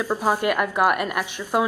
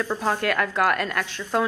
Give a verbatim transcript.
zipper pocket, I've got an extra phone